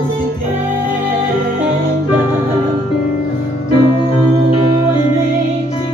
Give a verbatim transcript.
(no speech)